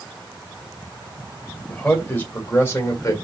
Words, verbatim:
The hunt is progressing apace.